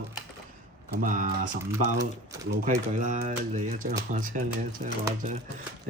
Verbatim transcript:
咁啊十五包老規矩啦，你一張我一張，你一張我一張，